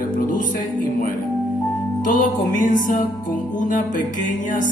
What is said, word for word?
reproduce y muere. Todo comienza con una pequeña